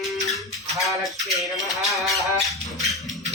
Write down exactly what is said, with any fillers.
महालक्ष्मी नमः।